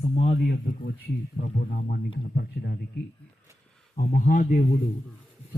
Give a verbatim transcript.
సమాధి వద్దకు వచ్చి ప్రభు నామాన్ని కనపరచడానికి ఆ మహాదేవుడు